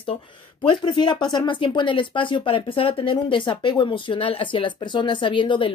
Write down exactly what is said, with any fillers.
esto, pues prefiera pasar más tiempo en el espacio para empezar a tener un desapego emocional hacia las personas, sabiendo de